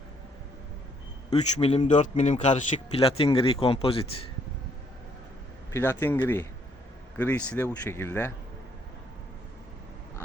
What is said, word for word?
üç milim dört milim karışık platin gri kompozit. Platin gri. Grisi de bu şekilde.